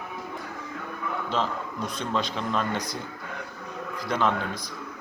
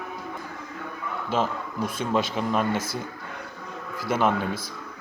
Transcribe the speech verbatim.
da Muhsin Başkan'ın annesi Fidan annemiz.